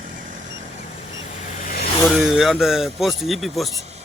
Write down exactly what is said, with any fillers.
ஒரு அந்த post EB post